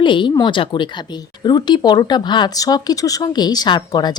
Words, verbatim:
প্লেই মজা করে খাবে। রুটি, পরোটা, ভাত সব কিছুর সঙ্গেই সার্ভ করা যায়।